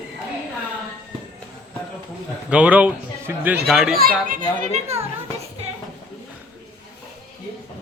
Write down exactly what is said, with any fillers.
गौरव सिद्धेश गाडी